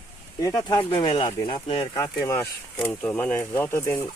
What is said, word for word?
এটা থাকবে মেলা দিন, আপনার কার্তিক মাস পর্যন্ত, মানে যতদিন